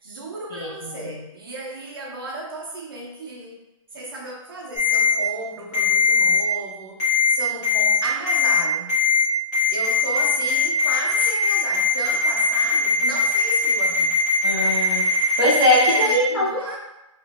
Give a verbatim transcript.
Juro pra Sim. você. E aí agora eu tô assim, meio que sem saber o que fazer, se eu compro produto novo, se eu não compro. Agasalho. Eu tô assim, quase sem agasalho, porque ano passado não fez frio aqui. Hum, pois é, aqui E também aí não.